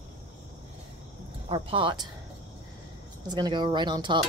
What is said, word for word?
our pot is going to go right on top